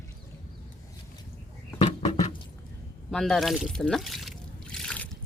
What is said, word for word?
మందారానికి ఇస్తున్నా.